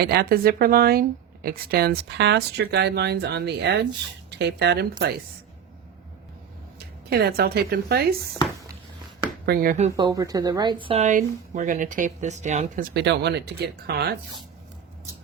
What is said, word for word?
At the zipper line, extends past your guidelines on the edge, tape that in place. Okay, that's all taped in place. Bring your hoop over to the right side. We're going to tape this down because we don't want it to get caught.